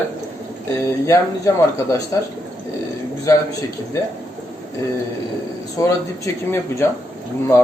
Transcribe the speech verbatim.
E, yemleyeceğim arkadaşlar. E, güzel bir şekilde. E, sonra dip çekimi yapacağım. Bunlar